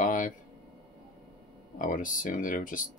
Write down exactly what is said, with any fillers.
five. I would assume that it would just